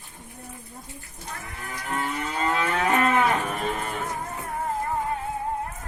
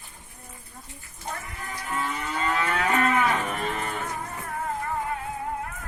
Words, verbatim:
(no speech)